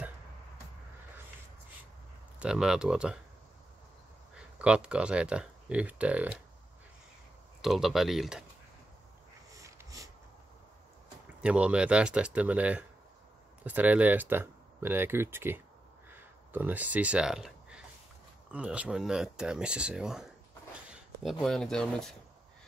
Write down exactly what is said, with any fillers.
Tämä tuota katkaisee tämän yhteyden tuolta väliltä. Ja mulla menee tästä sitten menee, tästä releestä menee kytki tonne sisälle. Jos voin näyttää missä se on. Ja pojani te on nyt